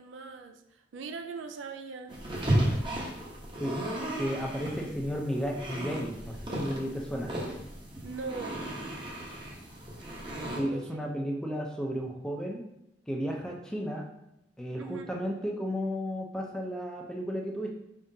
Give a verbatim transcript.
Más. Mira que no sabía. Que aparece el señor Miguel, Miguel, no sé si te suena. No. Es una película sobre un joven que viaja a China, eh, justamente como pasa en la película que tuviste.